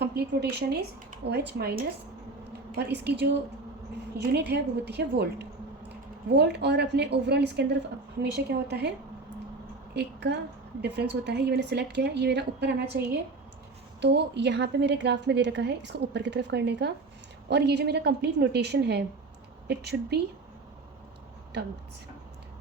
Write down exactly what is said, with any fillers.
Complete rotation is O H minus, और इसकी जो यूनिट है वो होती है वोल्ट। वोल्ट और अपने ओवरऑल इसके अंदर हमेशा क्या होता है, एक का डिफरेंस होता है। ये मैंने सेलेक्ट किया है, ये मेरा ऊपर आना चाहिए, तो यहाँ पे मेरे ग्राफ में दे रखा है इसको ऊपर की तरफ करने का। और ये जो मेरा कंप्लीट नोटेशन है, इट शुड बी डाउनवर्ड्स।